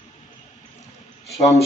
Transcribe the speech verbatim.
Some